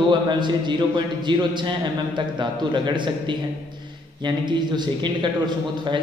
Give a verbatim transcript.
दो M L से zero point zero छः एम एम तक धातु रगड़ सकती है, यानी कि जो सेकंड कट और स्मूथ फाइल